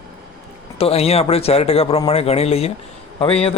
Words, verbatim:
તો અહીંયા આપણે ચાર ટકા પ્રમાણે ગણી લઈએ. હવે અહીંયા